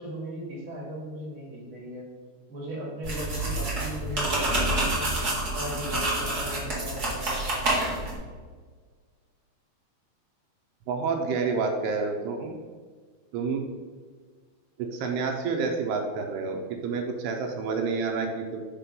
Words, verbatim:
जो मेरी दिशा है ना वो मुझे नहीं दिख रही है। मुझे अपने लक्ष्य की अपनी में लगता है कि मैं आगे बढ़ूँ, आगे बढ़ूँ, आगे बढ़ूँ। बहुत गहरी बात कह रहे हो तुम तुम एक सन्यासियों जैसी बात कर रहे हो कि तुम्हें कुछ ऐसा समझ नहीं आ रहा कि तुम